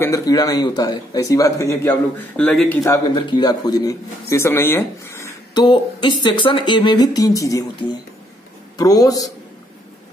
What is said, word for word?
के अंदर कीड़ा नहीं होता है। ऐसी बात नहीं है कि आप लोग लगे किताब के अंदर कीड़ा खोजने, ये सब नहीं है। तो इस सेक्शन ए में भी तीन चीजें होती हैं, प्रोज,